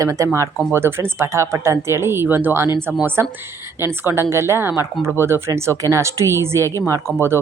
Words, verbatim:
ಮತ್ತೆ ಮತ್ತೆ ಮಾಡ್ಕೊಬೋದು ಫ್ರೆಂಡ್ಸ್. ಪಟಾಪಟ ಅಂತೇಳಿ ಈ ಒಂದು ಆನಿಯನ್ ಸಮೋಸ ನೆನೆಸ್ಕೊಂಡಂಗೆಲ್ಲ ಮಾಡ್ಕೊಂಬಿಡ್ಬೋದು ಫ್ರೆಂಡ್ಸ್. ಓಕೆನಾ, ಅಷ್ಟು ಈಸಿಯಾಗಿ ಮಾಡ್ಕೊಬೋದು.